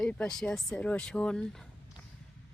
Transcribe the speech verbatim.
এই পাশে আছে রসুন।